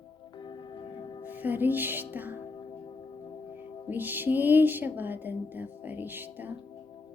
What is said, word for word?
ಫರಿಷ್ಠ, ವಿಶೇಷವಾದಂಥ ಫರಿಷ್ಠ